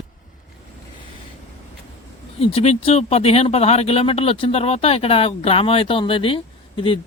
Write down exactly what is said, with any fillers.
ఇంచుమించు పదిహేను పదహారు కిలోమీటర్లు వచ్చిన తర్వాత ఇక్కడ గ్రామం అయితే ఉంది. ఇది ఇది